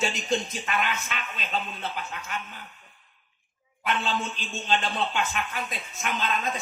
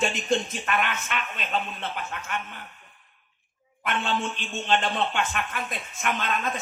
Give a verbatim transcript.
jadikeun cita rasa we lamun dina pasakan mah. Pan lamun ibu ngadamel pasakan teh samarana teh